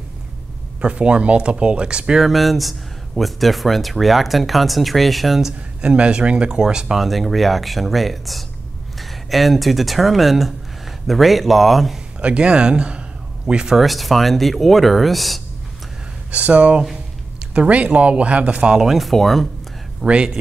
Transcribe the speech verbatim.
perform multiple experiments with different reactant concentrations and measuring the corresponding reaction rates. And to determine the rate law, again, we first find the orders. So the rate law will have the following form. Rate